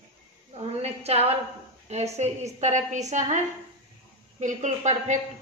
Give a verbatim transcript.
हमने चावल ऐसे इस तरह पीसा है, बिल्कुल परफेक्ट